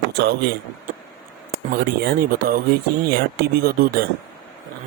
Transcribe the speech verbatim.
पहुँचाओगे, मगर यह नहीं बताओगे कि यह टीबी का दूध है।